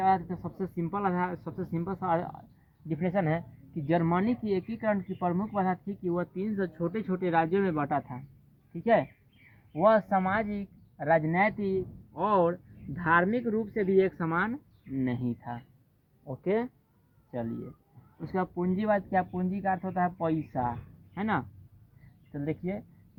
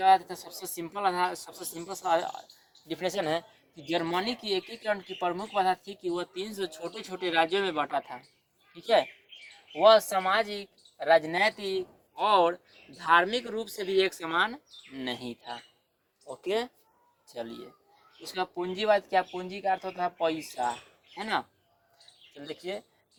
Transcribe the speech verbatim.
तो सबसे सिंपल है, सबसे सिंपल सा डिफिनेशन है कि जर्मनी की एकीकरण की प्रमुख बाधा थी कि वह तीन सौ छोटे छोटे राज्यों में बांटा था। ठीक है, वह सामाजिक, राजनैतिक और धार्मिक रूप से भी एक समान नहीं था। ओके, चलिए उसका पूंजीवाद क्या, पूंजी का अर्थ होता है पैसा, है ना। तो देखिए